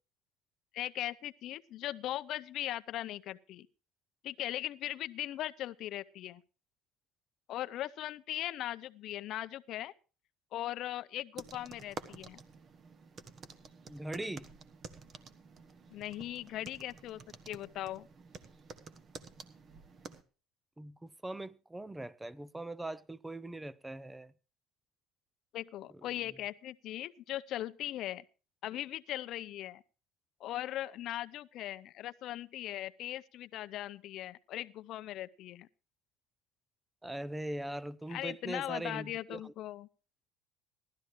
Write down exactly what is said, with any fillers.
एक ऐसी चीज जो दो गज भी यात्रा नहीं करती, ठीक है, लेकिन फिर भी दिन भर चलती रहती है, और रसवंती है, नाजुक भी है, नाजुक है, और अ, एक गुफा में रहती है। घड़ी। नहीं, घड़ी कैसे हो सकती है बताओ। गुफा में कौन रहता है? गुफा में तो आजकल कोई भी नहीं रहता है। देखो, कोई एक हम्म, ऐसी चीज जो चलती है, अभी भी चल रही है, और नाजुक है, रसवंती है, टेस्ट भी ता जानती है, और एक गुफा में रहती है। अरे यार, तुम तो अरे इतने इतना सारे बता हिंट दिया दे रहे हो। तुमको।